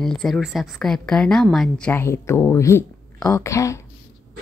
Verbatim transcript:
ज़रूर सब्सक्राइब करना मन चाहे तो ही। ओके।